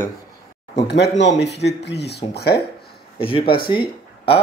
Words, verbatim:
Donc maintenant mes filets de plis sont prêts et je vais passer